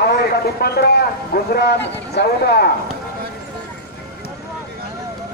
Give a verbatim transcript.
एकाठी पंधरा गुजरात चौदा